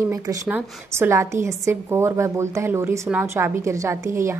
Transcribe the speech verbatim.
में कृष्णा सुलाती है शिव को और वह बोलता है लोरी सुनाओ, चाबी गिर जाती है यहाँ